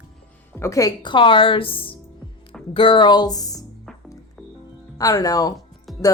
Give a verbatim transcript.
Okay, cars, girls, I don't know.